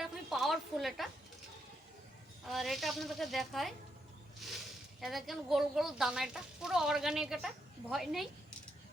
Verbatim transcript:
খুবই পাওয়ারফুল এটা। আর এটা আপনাদেরকে দেখায়, এটা দেখেন গোল গোল দানা, এটা পুরো অর্গানিক, এটা ভয় নেই।